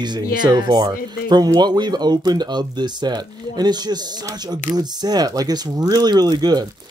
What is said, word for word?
Yes, so far it, from what we've opened of this set, wonderful. And it's just such a good set. Like, it's really really good.